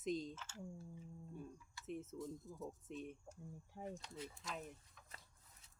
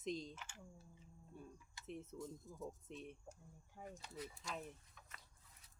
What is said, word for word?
สี่อืมสี่ศูนย์หกสี่เลขไทยเลขไทย